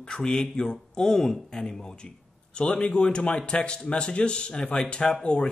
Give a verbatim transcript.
create your own Animoji. So let me go into my text messages, and if I tap over